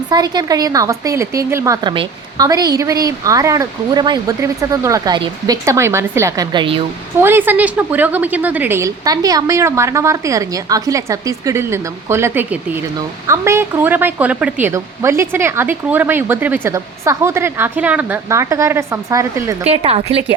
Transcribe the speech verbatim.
സംസാരിക്കാൻ കഴിയുന്ന അവസ്ഥയിൽ എത്തിയെങ്കിൽ മാത്രമേ അവരെ ഇരുവരെയും ആരാണ് ക്രൂരമായി ഉപദ്രവിച്ചതെന്നുള്ള കാര്യം വ്യക്തമായി മനസ്സിലാക്കാൻ കഴിയൂ. പോലീസ് അന്വേഷണം പുരോഗമിക്കുന്നതിനിടയിൽ തന്റെ അമ്മയുടെ മരണവാർത്തയറിഞ്ഞ് അഖില ഛത്തീസ്ഗഡിൽ നിന്നും കൊല്ലത്തേക്ക് എത്തിയിരുന്നു. അമ്മയെ ക്രൂരമായി കൊലപ്പെടുത്തിയതും വല്യച്ഛനെ അതിക്രൂരമായി ഉപദ്രവിച്ചതും സഹോദരൻ അഖിലാണെന്ന് നാട്ടുകാരുടെ സംസാരത്തിൽ നിന്നും കേട്ട അഖിലയ്ക്ക്